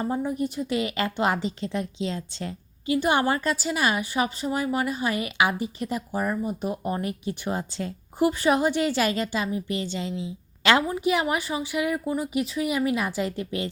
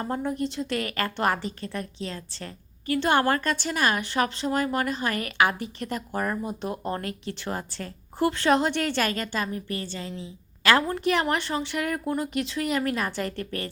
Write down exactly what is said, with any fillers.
সামান্য কিছুতে এত আধিক্যতার কি আছে। কিন্তু আমার কাছে না সব সময় মনে হয় আধিক্যতা করার মতো অনেক কিছু আছে, খুব সহজে এই জায়গাটা আমি পেয়ে যাইনি। এমনকি আমার সংসারের কোনো কিছুই আমি না চাইতে পেয়ে